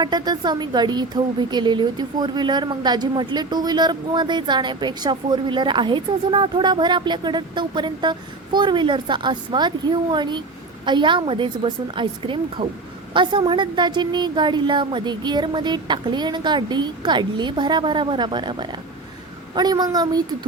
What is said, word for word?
वाटतच आम्ही गाडी इथं उभी केलेली होती फोर व्हीलर. मग दाजी म्हटले टू व्हीलर मध्ये जाण्यापेक्षा फोर व्हीलर आहेच अजून आठवडाभर आपल्याकडे, तोपर्यंत फोर व्हीलरचा आस्वाद घेऊ आणि यामध्येच बसून आईस्क्रीम खाऊ. असं म्हणत दाजींनी गाडीला मध्ये गिअरमध्ये टाकली आणि गाडी काढली भरा भरा भरा भरा भरा आणि मग आम्ही